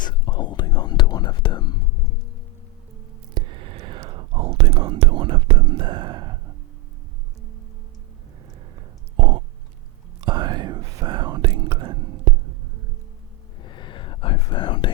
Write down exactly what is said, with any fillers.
holding on to one of them. Holding on to one of them there. Or I've found England. I found